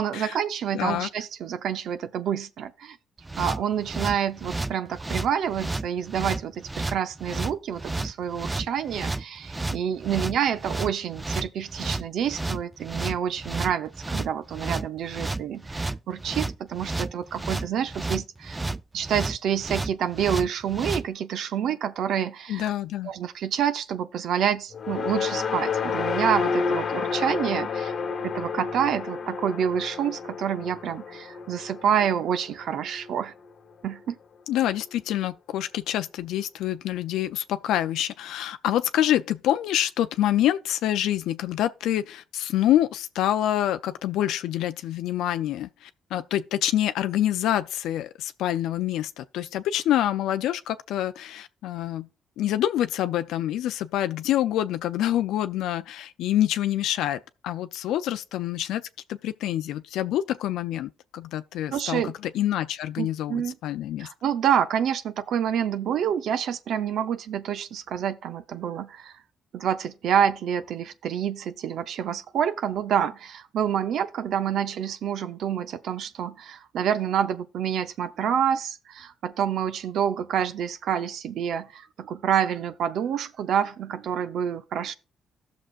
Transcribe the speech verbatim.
Он заканчивает, а он, к Так. счастью, заканчивает это быстро. А, он начинает вот прям так приваливаться и издавать вот эти прекрасные звуки, вот это своего урчания. И на меня это очень терапевтично действует, и мне очень нравится, когда вот он рядом лежит и урчит, потому что это вот какой-то, знаешь, вот есть, считается, что есть всякие там белые шумы и какие-то шумы, которые Да, да. можно включать, чтобы позволять, ну, лучше спать. Для меня вот это вот урчание этого кота- это вот такой белый шум, с которым я прям засыпаю очень хорошо. Да, действительно, кошки часто действуют на людей успокаивающе. А вот скажи, ты помнишь тот момент в своей жизни, когда ты сну стала как-то больше уделять внимание? А, то есть, точнее, организации спального места. То есть обычно молодежь как-то а, не задумывается об этом и засыпает где угодно, когда угодно, и им ничего не мешает. А вот с возрастом начинаются какие-то претензии. Вот у тебя был такой момент, когда ты стала Слушай, как-то иначе организовывать мгм. спальное место? Ну да, конечно, такой момент был. Я сейчас прям не могу тебе точно сказать, там это было в двадцать пять лет или в тридцать, или вообще во сколько. Ну да, был момент, когда мы начали с мужем думать о том, что, наверное, надо бы поменять матрас. Потом мы очень долго каждый искали себе такую правильную подушку, да, в- на которой бы хорошо